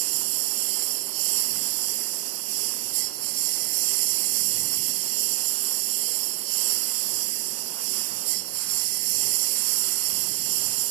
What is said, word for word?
(no speech)